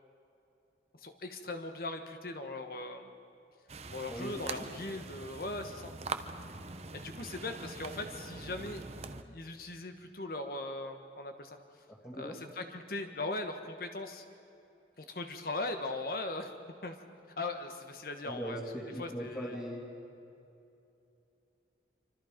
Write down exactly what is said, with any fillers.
Ils sont extrêmement bien réputés dans leur, euh, dans leur jeu, dans leur guild, euh, ouais, c'est ça. Et du coup, c'est bête parce qu'en fait, si jamais ils utilisaient plutôt leur, euh, on appelle ça, euh, cette faculté, leur, ouais, leurs compétences pour trouver du travail, bah en vrai, euh... ah ouais, c'est facile à dire en vrai, des fois c'était...